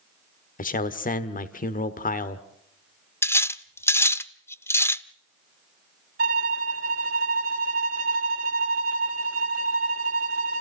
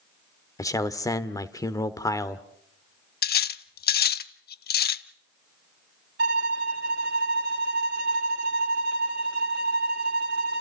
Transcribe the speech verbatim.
I shall ascend my funeral pile.